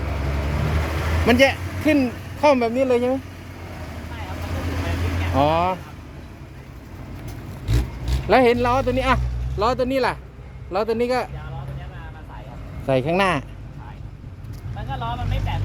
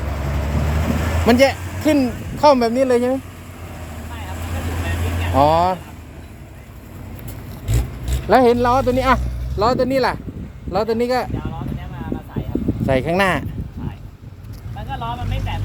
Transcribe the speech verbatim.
มันจะขึ้นเข้าแบบนี้เลยใช่ไหมใช่ครับมันก็อยู่แบบนี้ไงอ๋อแล้วเห็นล้อตัวนี้อ่ะล้อตัวนี้ล่ะล้อตัวนี้ก็ล้อตัวนี้มาใส่ใส่ข้างหน้าใช่มันก็ล้อมันไม่แตก